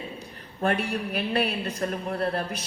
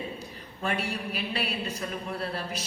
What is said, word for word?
வடியும் எண்ணெய் என்று சொல்லும்போது அது அபிஷேகம்